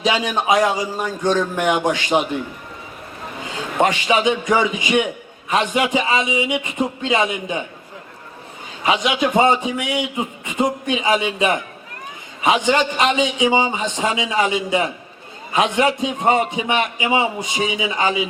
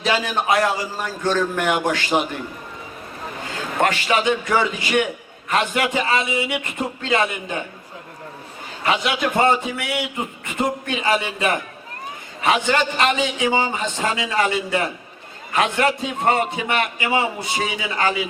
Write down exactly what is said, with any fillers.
dedenin ayağından görünmeye başladı. Başladı, gördü ki Hazreti Ali'ni tutup bir elinde, Hazreti Fatime'yi tutup bir elinde, Hazreti Ali İmam Hasan'ın elinden, Hazreti Fatime İmam Hüseyin'in elinden.